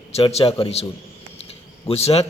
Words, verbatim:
ચર્ચા કરીશું. ગુજરાત